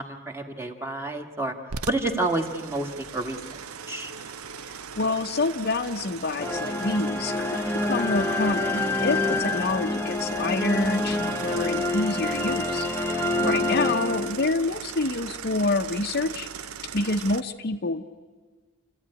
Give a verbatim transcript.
common for everyday rides, or would it just always be mostly for research? Well, self-balancing bikes like these could become more common if the technology gets lighter, cheaper, and easier to use. Right now, they're mostly used for research because most people